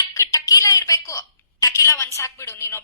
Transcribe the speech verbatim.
ಟಕೀಲಾ ಇರ್ಬೇಕು. ಟಕೀಲಾ ಒಂದ್ ಸಾಕ್ಬಿಡು ನೀನು.